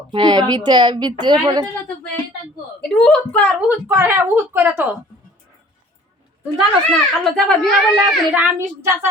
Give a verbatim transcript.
হ্যাঁ বিতে বিতে পড়ে একটু উহুত কর উহুত কর হ্যাঁ উহুত করে তো তুই জানোস না কাল যাবা বিয়া বলে আছে এটা আমি